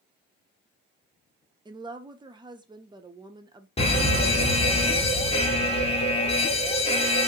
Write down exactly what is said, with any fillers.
in love with her husband, but a woman of